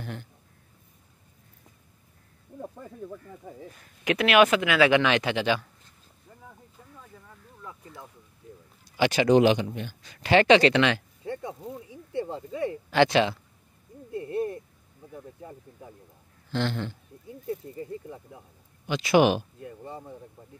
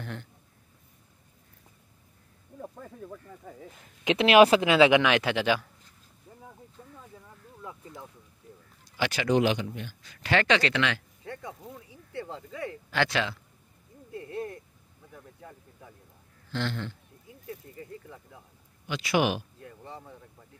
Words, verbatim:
कितनी औसत ने गन्ना था चाचा? अच्छा दो लाख रुपया। ठेका कितना है? ठेका हुन इनते बात गए। अच्छा इनते है मतलब चालीस पैंतालीस हजार। हां हां इनते से गए एक लाख दस। अच्छा ये गुलाम रकबा दी